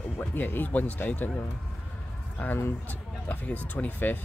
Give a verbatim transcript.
Yeah, it is Wednesday, don't you? And I think it's the twenty-fifth.